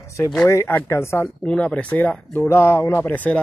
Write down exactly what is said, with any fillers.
se puede alcanzar una presera dorada, una presera